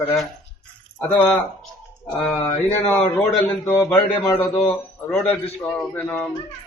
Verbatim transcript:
ಅಥವಾ ಇನ್ನೇನೋ ರೋಡಲ್ಲಿ ನಿಂತು ಬರ್ಡೇ ಮಾಡೋದು, ರೋಡಲ್ಲಿ ಏನೋ